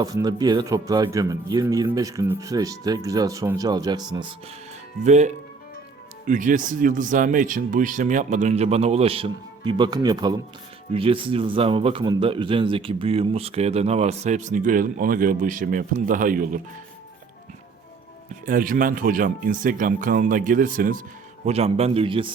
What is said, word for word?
altında bir yere toprağa gömün. yirmi yirmi beş günlük süreçte güzel sonucu alacaksınız. Ve ücretsiz yıldızname için bu işlemi yapmadan önce bana ulaşın. Bir bakım yapalım. Ücretsiz yıldızname bakımında üzerinizdeki büyü, muska ya da ne varsa hepsini görelim. Ona göre bu işlemi yapın. Daha iyi olur. Ercüment Hocam Instagram kanalına gelirseniz, hocam ben de ücretsiz